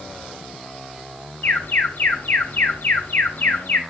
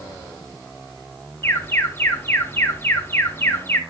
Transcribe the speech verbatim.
(no speech)